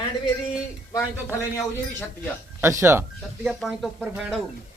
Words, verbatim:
ਫੈਂਡ ਵੀ ਇਹਦੀ ਪੰਜ ਤੋਂ ਥੱਲੇ ਨਹੀਂ ਆਊ ਜੀ, ਵੀ ਛੱਤੀ ਆ। ਅੱਛਾ ਛੱਤੀ ਆ, ਪੰਜ ਤੋਂ ਉੱਪਰ ਫੈਂਡ ਆਊਗੀ।